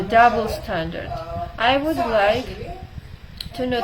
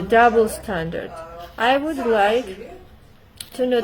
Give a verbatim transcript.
double standard. I would like to know